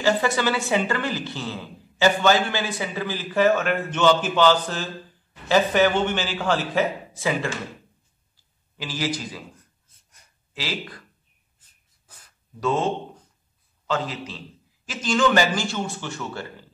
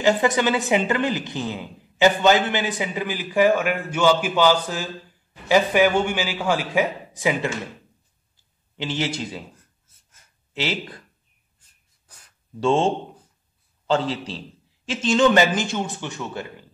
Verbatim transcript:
F x मैंने centre में लिखी है, एफ वाई भी मैंने सेंटर में लिखा है, और जो आपके पास एफ है वो भी मैंने कहां लिखा है, सेंटर में। यानी ये चीजें एक, दो और ये तीन, ये तीनों मैग्नीट्यूड्स को शो कर रही हैं।